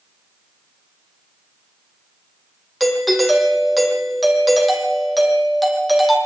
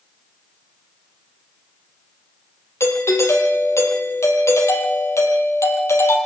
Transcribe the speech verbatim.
(no speech)